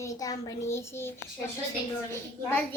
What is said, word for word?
Itampani si